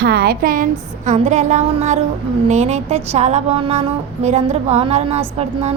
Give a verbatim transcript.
Hi friends, అందరూ ఎలా ఉన్నారు? నేనైతే చాలా బాగున్నాను. మీరందరూ బాగున్నారని ఆశపడుతున్నాను.